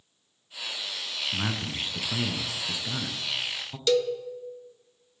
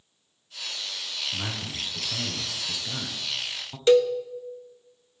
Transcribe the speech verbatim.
Martin, the train has gone.